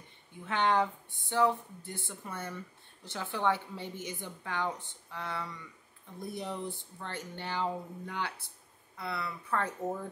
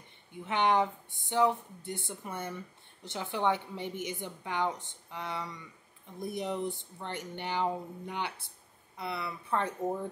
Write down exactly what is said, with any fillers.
You have self-discipline, which I feel like maybe is about um, Leos right now not um, prioritizing